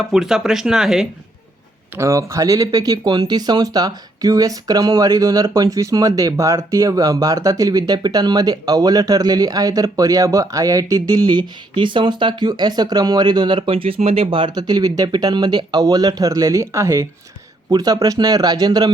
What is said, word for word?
पुढचा प्रश्न आहे, खालीलपैकी कोणती संस्था क्यू एस क्रमवारी दोन हजार पंचवीसमध्ये भारतीय भारतातील विद्यापीठांमध्ये अव्वल ठरलेली आहे? तर पर्याय ब आय आय टी दिल्ली ही संस्था क्यू एस क्रमवारी दोन हजार पंचवीसमध्ये भारतातील विद्यापीठांमध्ये अव्वल ठरलेली आहे. पुढचा प्रश्न आहे, राजेंद्र